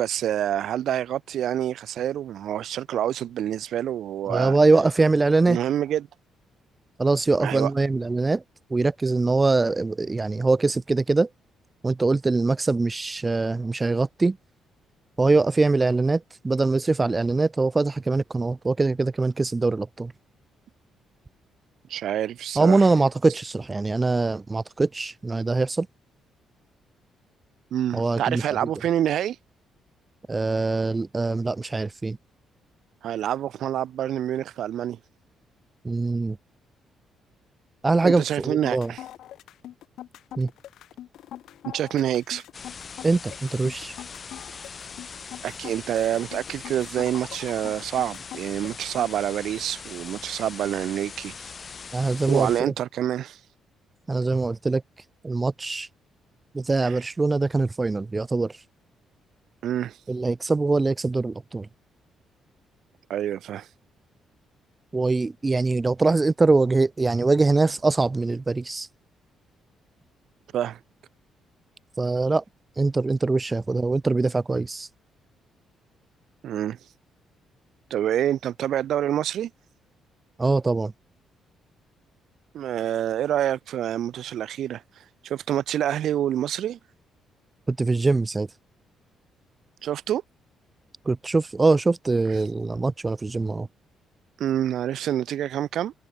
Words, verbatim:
بس آه، هل ده هيغطي يعني خسائره؟ ما هو الشرق الاوسط بالنسبه له هو بقى يوقف يعمل اعلانات. مهم جدا. خلاص يوقف بقى ان هو هيوقف. يعمل اعلانات ويركز ان هو يعني هو كسب كده كده. وانت قلت المكسب مش مش هيغطي. فهو يوقف يعمل اعلانات بدل ما يصرف على الاعلانات. هو فتح كمان القنوات. هو كده كده كمان كسب دوري الابطال. مش عارف عموما انا الصراحه. ما اعتقدش الصراحه، يعني انا ما اعتقدش ان ده هيحصل. امم هو انت اكيد عارف مش هيلعبوا هيجيب. فين النهائي؟ آه آه لا مش عارف فين. هيلعبوا في ملعب بايرن ميونخ في المانيا. مم. احلى حاجه انت في شايف مين هي... اوروبا. مم. انت شايف مين هيكسب؟ انتر انتر وش. اكيد. انت متاكد كده ازاي؟ الماتش صعب، يعني الماتش صعب على باريس وماتش صعب على انريكي انا زي ما قلت وعلى لك انتر كمان. انا زي ما قلت لك الماتش بتاع برشلونه ده كان الفاينل يعتبر. امم اللي هيكسبه هو اللي هيكسب دوري الابطال. ايوه فاهم. ويعني لو تلاحظ انتر واجه يعني واجه ناس اصعب من الباريس. فاهم. فلا، انتر انتر وش هياخدها، وانتر بيدافع كويس. امم طب ايه، انت متابع الدوري المصري؟ اه طبعا. آه، ايه رايك في الماتش الاخيره؟ شفت ماتش الاهلي والمصري؟ كنت في الجيم ساعتها. شفته؟ كنت شوف اه شفت الماتش وانا في الجيم اه. امم عرفت النتيجه كام كام؟